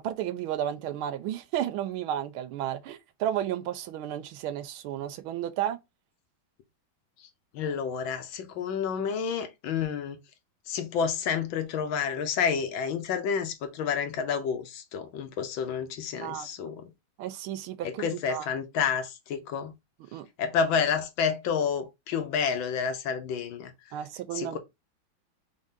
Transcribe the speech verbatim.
A parte che vivo davanti al mare, qui non mi manca il mare, però voglio un posto dove non ci sia nessuno. Secondo te? Allora, secondo me, mm, si può sempre trovare, lo sai, eh, in Sardegna si può trovare anche ad agosto un posto dove non ci sia Esatto. nessuno. Eh sì, sì, E perché mi questo è va. fantastico. Mm, mm. È proprio l'aspetto più bello della Sardegna. Eh, secondo me. Sicu-